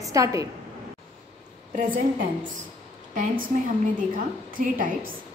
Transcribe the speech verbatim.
Started. Present tense. Tense में हमने देखा थ्री टाइप्स,